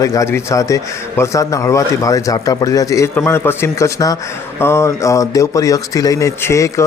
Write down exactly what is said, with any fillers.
ગાજવીજ સાથે વરસાદના હળવાથી ભારે ઝાપટા પડી રહ્યા છે। એ જ પ્રમાણે પશ્ચિમ કચ્છના દેવપરી અક્ષથી લઈને છેક